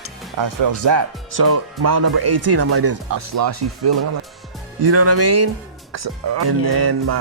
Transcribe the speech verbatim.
I felt zapped. So mile number eighteen, I'm like this, a sloshy feeling. I'm like, you know what I mean? And then my